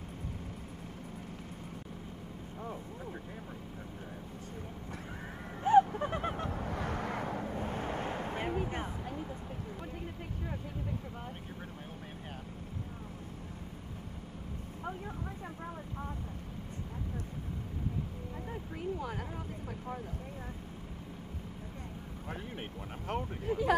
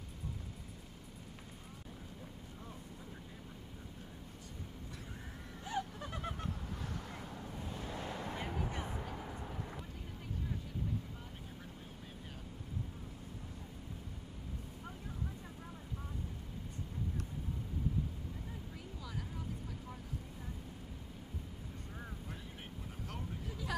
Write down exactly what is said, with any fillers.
Oh, cut your camera. There we go. I need this picture. We're taking a picture. I'm taking a picture of us. I get rid of my old man hat. Oh, your orange umbrella is awesome. That's perfect. I got a green one. I don't know if it's my car though. There you are. Why do you need one? I'm holding one. Yeah.